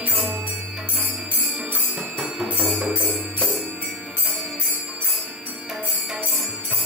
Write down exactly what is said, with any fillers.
(no speech)